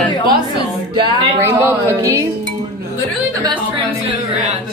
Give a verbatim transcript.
Boss is down. Rainbow cookie. Literally the best tiramisu I've ever had.